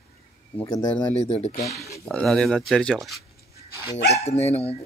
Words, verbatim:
നമുക്ക് എന്തായിരുന്നാലും ഇത് എടുക്കാം. അത് ചരിച്ചോ. ഇത് എടുക്കുന്നതിന് മുമ്പ്